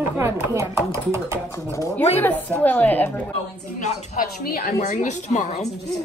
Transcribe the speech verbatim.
You're gonna spill it everywhere. Don't touch me. I'm wearing this tomorrow.